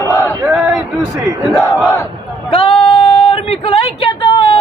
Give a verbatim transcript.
కార్మికుల ఐక్యత.